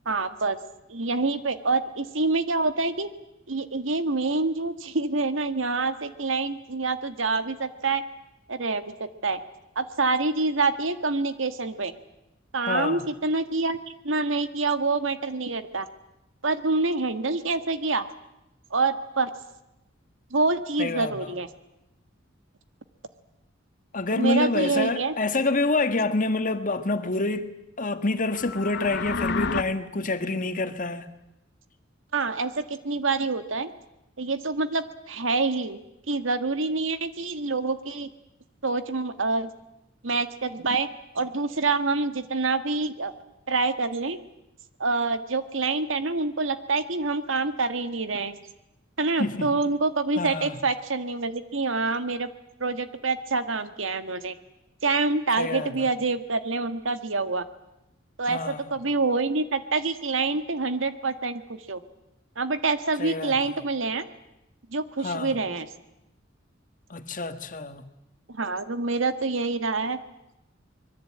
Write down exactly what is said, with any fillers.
हाँ बस यहीं पे, और इसी में क्या होता है कि ये, ये मेन जो चीज है ना, यहाँ से क्लाइंट या तो जा भी सकता है, रह भी सकता है। अब सारी चीज आती है कम्युनिकेशन पे। काम हाँ कितना किया कितना नहीं किया वो मैटर नहीं करता, पर तुमने हैंडल कैसे किया, और बस वो सही चीज बात है। जरूरी है। अगर मेरा मतलब तो ऐसा यही है। ऐसा कभी हुआ है कि आपने मतलब अपना पूरे अपनी तरफ से पूरा ट्राई किया फिर भी क्लाइंट कुछ एग्री नहीं करता है? हाँ ऐसा कितनी बार ही होता है। तो ये तो मतलब है ही कि जरूरी नहीं है कि लोगों की सोच मैच कर पाए। और दूसरा, हम जितना भी ट्राई कर लें, अ, जो क्लाइंट है ना उनको लगता है कि हम काम कर ही नहीं रहे हैं, है ना, तो उनको कभी हाँ सेटिस्फेक्शन नहीं मिलती कि हाँ मेरे प्रोजेक्ट पे अच्छा काम किया है उन्होंने, चाहे हम सही टारगेट बात भी है। अचीव कर लें उनका दिया हुआ। तो ऐसा तो हाँ कभी हो ही नहीं सकता कि क्लाइंट हंड्रेड परसेंट खुश हो। हाँ बट ऐसा भी सही बात है। क्लाइंट मिले हैं जो खुश भी रहे हाँ हैं। अच्छा अच्छा। हाँ तो मेरा तो यही रहा है।